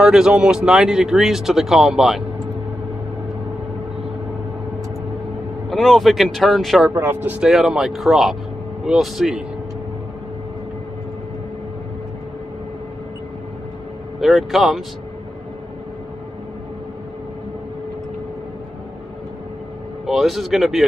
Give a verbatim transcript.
It is almost ninety degrees to the combine. I don't know if it can turn sharp enough to stay out of my crop. We'll see. There it comes. Well, this is going to be a